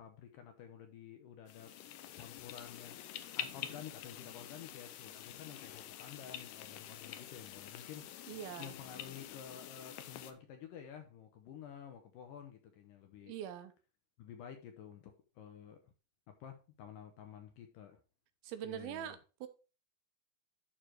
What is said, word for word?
pabrikan atau yang udah di udah ada campuran yang anorganik atau yang tidak organik ya, tapi kan yang kayak pupuk kandang, organik gitu ya, mungkin iya. mempengaruhi ke uh, ketumbuhan kita juga ya, mau ke bunga, mau ke pohon gitu kayaknya lebih iya. lebih baik gitu untuk uh, apa taman-taman kita. Sebenarnya yeah.